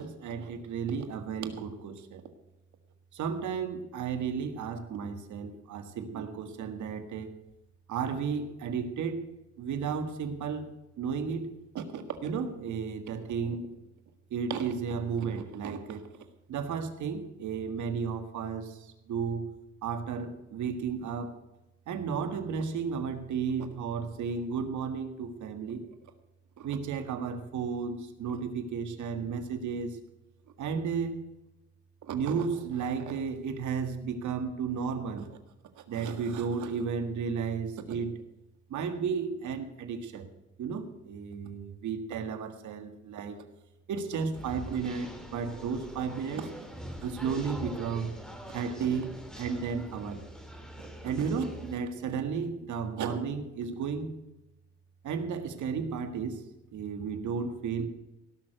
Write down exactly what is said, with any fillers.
and it really a very good question. Sometimes I really ask myself a simple question that uh, are we addicted without simple knowing it? You know, eh, the thing it is a movement like uh, the first thing eh, many of us do after waking up and not brushing our teeth or saying good morning to family. We check our phones, notification, messages, and uh, news like uh, it has become too normal that we don't even realize it might be an addiction. You know, Eh, we tell ourselves like it's just five minutes, but those five minutes will slowly become thirty and then hour. And you know that suddenly the morning is going, and the scary part is eh, we don't feel